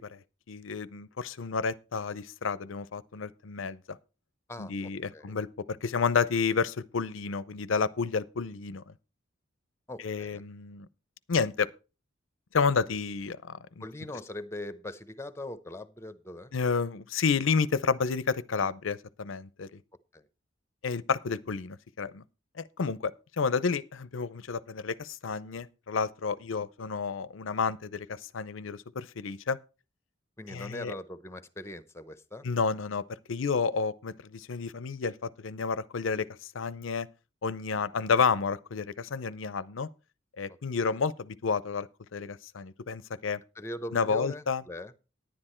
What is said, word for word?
Parecchi, ehm, forse un oretta di strada abbiamo fatto, un oretta e mezza. Ah, Quindi ecco un okay. bel po', perché siamo andati verso il Pollino, quindi dalla Puglia al Pollino, eh. Okay. Ehm, niente, siamo andati a in in Pollino ques sarebbe Basilicata o Calabria? Dov'è? Ehm, sì, limite fra Basilicata e Calabria, esattamente lì. Okay. È il Parco del Pollino si chiama. E comunque siamo andati lì, abbiamo cominciato a prendere le castagne, tra l'altro io sono un amante delle castagne, quindi ero super felice. Quindi non era la E tua prima esperienza questa? no, no, no, perché io ho come tradizione di famiglia il fatto che andiamo a raccogliere le castagne ogni a andavamo a raccogliere le castagne ogni anno, e quindi ero Okay. molto abituato alla raccolta delle castagne. Tu pensa Il che periodo una migliore volta qual è?